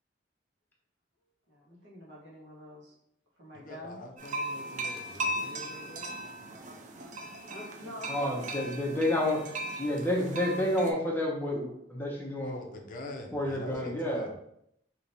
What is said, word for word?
Yeah, I've been thinking about getting one of those for my gun. Oh, they, they, they got one. Yeah, they they they got one for them with that you doing with the gun for your gun. Yeah.